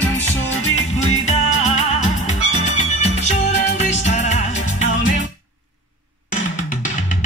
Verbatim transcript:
(no speech)